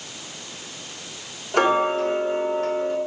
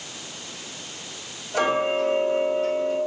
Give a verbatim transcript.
(no speech)